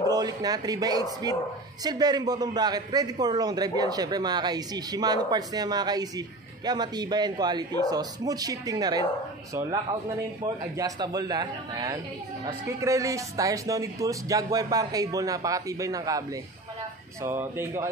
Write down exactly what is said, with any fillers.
Hydraulic na, three by eight speed. Seal bearing bottom bracket. Ready for long drive yan syempre mga ka-easy. Shimano parts na yan mga ka-easy. Kaya matibay and quality. So, smooth shifting na rin. So, lockout na rin port. Adjustable na. Ayan. Tapos, quick release. Tires, no need tools. Jaguar pa ang cable. Napakatibay ng kable. So, thank you.